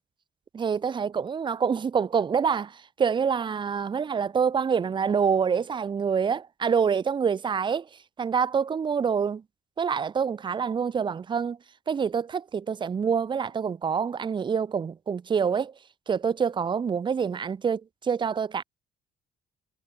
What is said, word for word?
Thì tôi thấy cũng nó cũng cùng cùng đấy bà, kiểu như là với lại là tôi quan điểm rằng là đồ để xài người á, à đồ để cho người xài ấy. Thành ra tôi cứ mua đồ, với lại là tôi cũng khá là nuông chiều bản thân, cái gì tôi thích thì tôi sẽ mua. Với lại tôi cũng có anh người yêu cùng cùng chiều ấy, kiểu tôi chưa có muốn cái gì mà anh chưa chưa cho tôi cả.